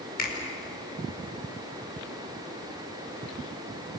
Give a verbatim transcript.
(no speech)